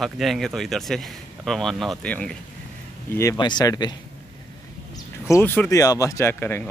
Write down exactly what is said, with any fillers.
थक जाएंगे तो इधर से रवाना होते होंगे। ये बाएं साइड पे खूबसूरती आप बस चेक करेंगे।